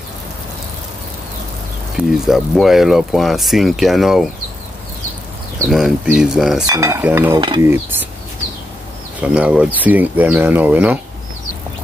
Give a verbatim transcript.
Peas are boil up and sink here now. Man, peas and sink here now, peeps. So I go sink them here now, you know.